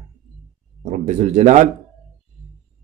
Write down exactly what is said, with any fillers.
رب ذو الجلال